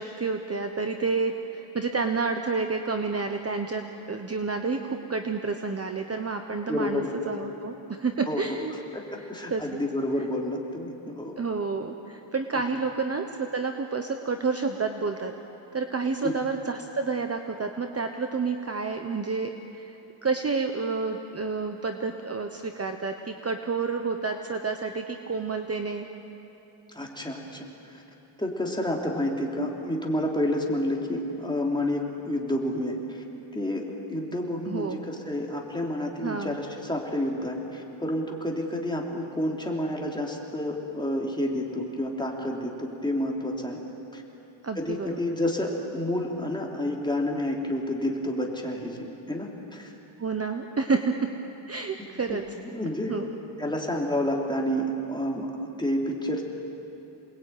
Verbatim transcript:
व्यक्ती होत्या, तरी ते म्हणजे त्यांना अडथळे काही कमी नाही आले. त्यांच्या अ, जीवनातही खूप कठीण प्रसंग आले. तर मग आपण तर बरोबर. माणूसच आहोत हो. हो, हो. अगदी तसंच. बरोबर बोललात तुम्ही. हो. हो. पण हं, काही हं. लोकं ना स्वतःला खूप असं कठोर शब्दात बोलतात. तर काही हं, हं. स्वतःवर जास्त दया दाखवतात. मग त्यातलं तुम्ही काय म्हणजे कसे अ, अ, पद्धत अ, स्वीकारतात, की कठोर होतात स्वतःसाठी, की कोमलतेने? अच्छा, अच्छा. तर कसं राहतं माहिती आहे का? मी तुम्हाला पहिलंच म्हणलं, की अ, मन एक युद्धभूमी आहे. ते युद्धभूमी हो. म्हणजे कसं आहे, आपल्या मनातील हां. विचाराशीच आपलं युद्ध आहे. परंतु कधी-कधी आपण कोणच्या मनाला जास्त अ, हे देतो किंवा ताकद देतो ते महत्त्वाचं आहे. अगदी कधी-कधी बरोबर. जसं मूल आहे ना, एक गाणं मी ऐकलं होतं, दिल तो बच्चा है जी, है ना? हो ना. खरंच. म्हणजे हो. त्याला सांगावं लागतं आणि अ, ते पिक्चर